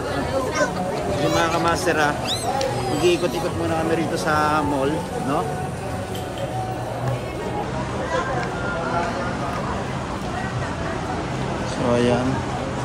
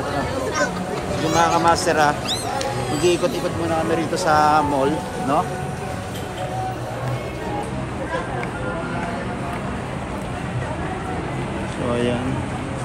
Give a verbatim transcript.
Sige mga kamaster ha, mag-iikot-ikot muna kami rito sa mall, no? So ayan.